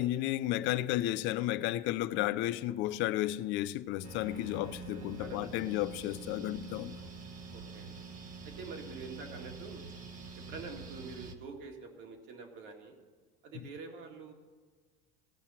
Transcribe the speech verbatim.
Engineering mechanical చేశాను. మెకానికల్‌లో graduation, post graduation చేసి ప్రస్తుతానికి జాబ్స్ ఎతుక్కుంటా. పార్ట్ టైమ్ జాబ్స్ చేస్తా గడుపుతా ఉన్నా. ఓకే అండి. అయితే మరి మీరు ఇందాక అన్నట్టు ఎప్పుడైనా మీకు మీరు జోకేసినప్పుడు, మీరు చిన్నప్పుడు గాని, అది వేరే వాళ్ళు